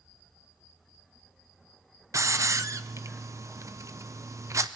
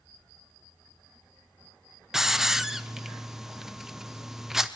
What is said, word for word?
(no speech)